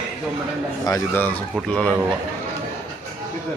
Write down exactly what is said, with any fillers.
Aji dan sebut lalu